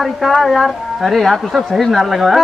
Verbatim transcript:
यार। अरे यार तू सब सही नारा लगा।